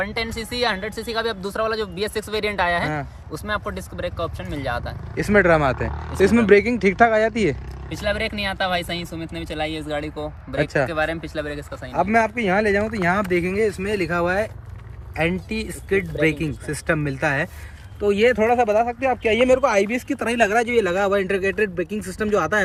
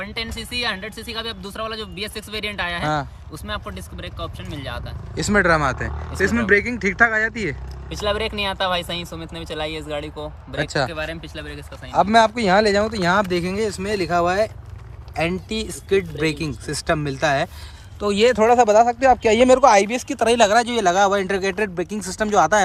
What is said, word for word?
One ten CC या hundred CC का भी अब दूसरा वाला जो बी एस सिक्स वेरिएंट आया है हाँ। उसमें आपको डिस्क ब्रेक का ऑप्शन मिल जाता है। इसमें ड्रम आते हैं, तो इसमें ब्रेकिंग ठीक ठाक आ जाती है। पिछला ब्रेक नहीं आता भाई, सही सुमित ने भी चलाई है इस गाड़ी को, ब्रेक अच्छा। के बारे में पिछला ब्रेक इसका सही। अब मैं आपको यहाँ ले जाऊँ तो यहाँ आप देखेंगे इसमें लिखा हुआ है एंटी स्किड ब्रेकिंग सिस्टम मिलता है। तो ये थोड़ा सा बता सकते हो आप क्या? ये मेरे को आई बी एस की तरह ही लग रहा है जो ये लगा हुआ है इंटीग्रेटेड ब्रेकिंग सिस्टम जो आता है